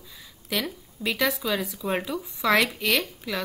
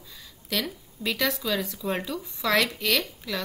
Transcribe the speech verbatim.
Then beta square is equal to five a plus